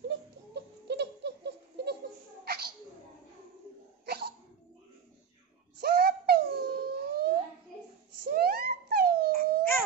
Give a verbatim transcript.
Siapa? Siapa?